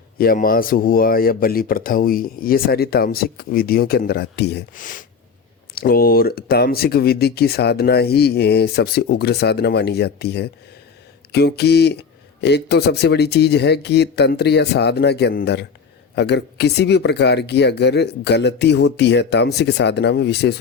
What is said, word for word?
या मांस हुआ या बलि प्रथा हुई, ये सारी तामसिक विधियों के अंदर आती है। और तामसिक विधि की साधना ही सबसे उग्र साधना मानी जाती है, क्योंकि एक तो सबसे बड़ी चीज़ है कि तंत्र या साधना के अंदर अगर किसी भी प्रकार की अगर गलती होती है तामसिक साधना में, विशेष